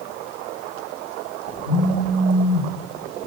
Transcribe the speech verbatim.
(no speech)